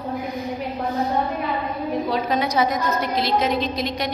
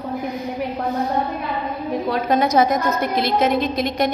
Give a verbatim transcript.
Record करना चाहते हैं तो इस पर क्लिक करेंगे। क्लिक करने